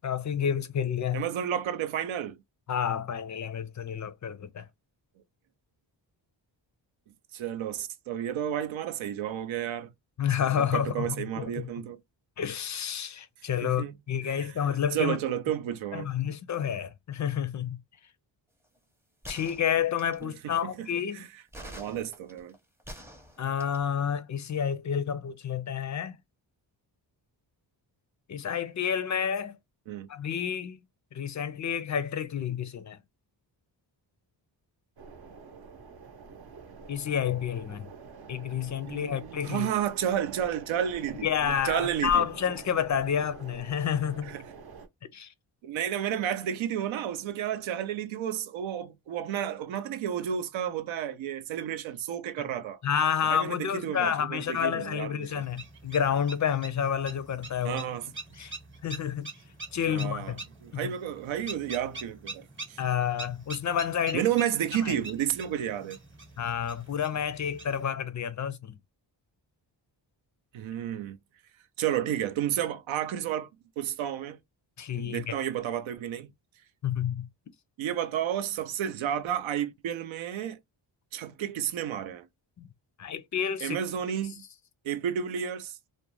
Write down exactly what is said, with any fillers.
काफी गेम्स खेल लिए हैं। अमेजन लॉक कर दे फाइनल। हाँ फाइनल अमेजन ही लॉक कर देता है। चलो तो ये तो भाई तुम्हारा सही जवाब हो गया यार। तुक्का तुक्का में सही मार दिया तुम तो। चलो ठीक है, इसका मतलब कि चलो चलो तुम पूछो अब। नॉलेज तो है। ठीक है तो मैं पूछता हूँ कि ऑनेस्ट तो है भाई। आ, इसी आईपीएल का पूछ लेते हैं। इस आईपीएल में हम्म अभी रिसेंटली एक हैट्रिक ली किसी ने, इसी आईपीएल में एक रिसेंटली हैट्रिक हाँ ली। हाँ चल चल चल नहीं ली थी। क्या चल नहीं ली थी। ऑप्शंस के बता दिया आपने। नहीं ना मैंने मैच देखी थी वो ना, उसमें क्या चहल ले ली थी वो वो वो अपना अपना होता है ना कि वो जो उसका होता है ये सेलिब्रेशन सो के कर रहा था। हाँ तो हाँ, भाई मैंने वो जो देखी थी वो उसका मैच, वो मैच हमेशा देखी है वाला मैंने रात में। सेलिब्रेशन है, ग्राउंड पे हमेशा वाला जो करता है हाँ वो। हाँ चिल हाँ बॉय। भाई मेरे को भाई मुझे याद थी मेरे को। आ, उसने वन मैंने साइडेड वो मैच देखी थी मैच। वो इसलिए मुझे याद है। हाँ पूरा मैच एक तरफा कर दिया था उसने। हम्म चलो ठीक है तुमसे अब आखिरी सवाल पूछता हूँ मैं। ठीक देखता है। हूँ ये बता पाते हो कि नहीं। ये बताओ सबसे ज्यादा आईपीएल में छक्के किसने मारे हैं? IPL M S Dhoni, six. AP de Villiers,